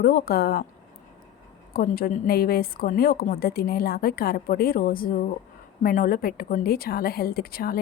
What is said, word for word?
ఇప్పుడు ఒక కొంచెం నెయ్యి వేసుకొని ఒక ముద్ద తినేలాగా కారపొడి రోజు మెనూలో పెట్టుకోండి. చాలా హెల్త్కి చాలా